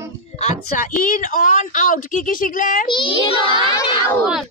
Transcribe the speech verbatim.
আচ্ছা, in on out কি কি শিখলে? In on out.